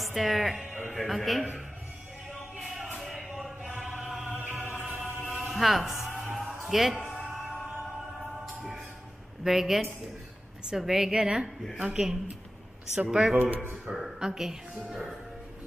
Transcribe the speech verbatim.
Mister Okay. House. Good? Yes. Very good? Yes. So very good, huh? Yes. Okay. So perfect. Okay.